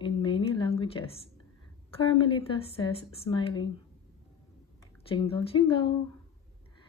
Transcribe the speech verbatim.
in many languages. Carmelita says, smiling. Jingle, jingle.